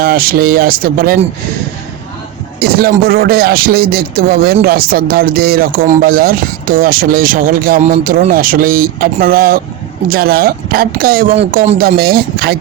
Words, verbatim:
আসলেই আসতে পারেন। ইসলামপুর রোডে আসলেই দেখতে পাবেন রাস্তার ধার দিয়ে এরকম বাজার। তো আসলে সকলকে আমন্ত্রণ। আসলেই আপনারা যারা টাটকা এবং কম দামে খাই